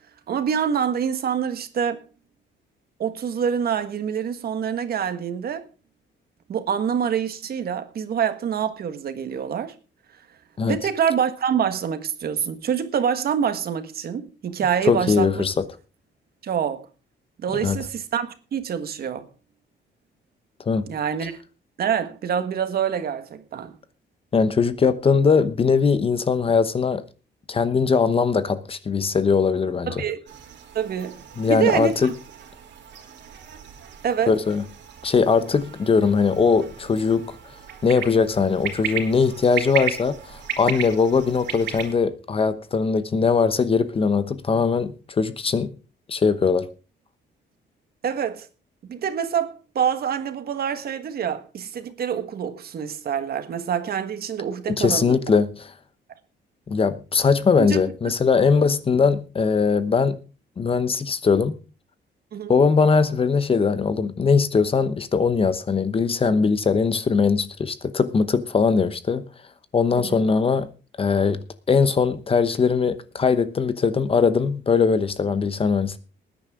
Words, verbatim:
Ama bir yandan da insanlar işte otuzlarına, yirmilerin sonlarına geldiğinde bu anlam arayışıyla biz bu hayatta ne yapıyoruz'a geliyorlar. Ve Evet. tekrar baştan başlamak istiyorsun. Çocuk da baştan başlamak için, hikayeyi Çok iyi bir başlatmak için fırsat. çok. Dolayısıyla Evet. sistem çok iyi çalışıyor. Tamam. Yani evet, biraz biraz öyle gerçekten. Yani çocuk yaptığında bir nevi insan hayatına kendince anlam da katmış gibi hissediyor olabilir bence. Tabii, tabii. Bir Yani de hani artık şöyle evet, söyleyeyim. Şey artık diyorum hani o çocuk ne yapacaksa hani o çocuğun ne ihtiyacı varsa anne baba bir noktada kendi hayatlarındaki ne varsa geri plana atıp tamamen çocuk için şey yapıyorlar. evet. Bir de mesela bazı anne babalar şeydir ya, istedikleri okulu okusun isterler. Mesela kendi içinde uhde kalanı. Kesinlikle. Ya saçma Hoca, bence. Mesela en basitinden e, ben mühendislik istiyordum. hı hı, Babam bana her seferinde şey dedi hani oğlum ne istiyorsan işte onu yaz. Hani bilgisayar mı bilgisayar, endüstri mi endüstri işte tıp mı tıp falan demişti. hı Ondan hı. sonra ama e, en son tercihlerimi kaydettim bitirdim aradım. Böyle böyle işte ben bilgisayar mühendisiyim.